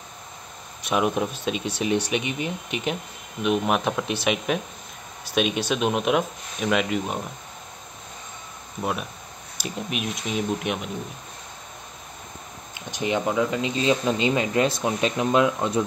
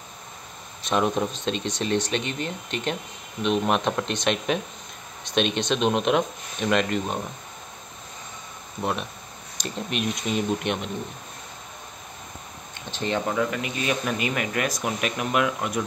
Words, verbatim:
चारों तरफ इस तरीके से लेस लगी हुई है, ठीक है। दो माथा पट्टी साइड पे इस तरीके से दोनों तरफ एम्ब्रॉयडरी हुआ हुआ है बॉर्डर, ठीक है। बीच बीच में ये बूटियाँ बनी हुई है। अच्छा, ये आप ऑर्डर करने के लिए अपना नेम, एड्रेस, कॉन्टैक्ट नंबर और जो